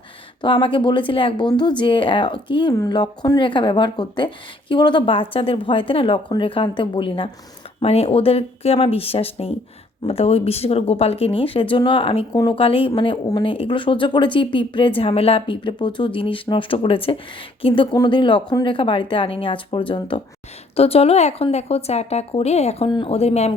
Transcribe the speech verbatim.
তো আমাকে বলেছিল এক বন্ধু যে কি লক্ষণ রেখা ব্যবহার করতে। কি বলো তো, বাচ্চাদের ভয়তে না লক্ষণ রেখা আনতে বলি না, মানে ওদেরকে আমার বিশ্বাস নেই, তো ওই বিশেষ করে গোপালকে নিয়ে। সেজন্য আমি কোনো কালেই মানে মানে এগুলো সহ্য করেছি, পিঁপড়ে ঝামেলা, পিঁপড়ে প্রচুর জিনিস নষ্ট করেছে, কিন্তু কোনো দিন লক্ষণ রেখা বাড়িতে আনিনি আজ পর্যন্ত। তো চলো এখন দেখো চাটা করে এখন ওদের ম্যাম